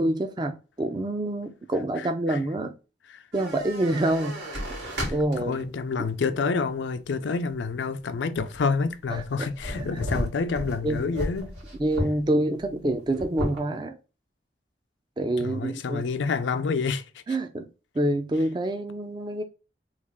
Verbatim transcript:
Tôi chắc phạt cũng cũng cả trăm lần đó, chứ không phải gì đâu. Ồ, Thôi trăm lần chưa tới đâu ông ơi, chưa tới trăm lần đâu, tầm mấy chục thôi, mấy chục lần thôi. Làm sao mà tới trăm lần nữa nhưng, chứ. nhưng tôi thích thì tôi thích môn hóa. Tại vì Rồi sao mà tôi nghe nó hàn lâm quá vậy? tôi tôi thấy mấy cái